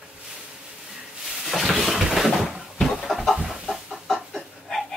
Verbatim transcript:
(no speech)